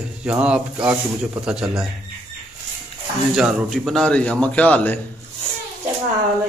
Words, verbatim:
यहाँ आप आके मुझे पता चला है जहाँ रोटी बना रही है। अम्मा क्या हाल है?